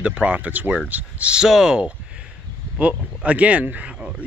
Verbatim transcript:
the prophet's words. So, well, again,